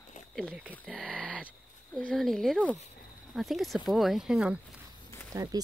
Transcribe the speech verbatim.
Look at that. He's only little. I think it's a boy. Hang on. Don't be